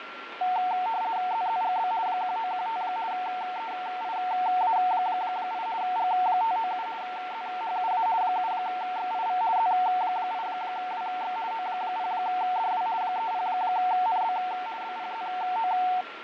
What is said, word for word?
(no speech)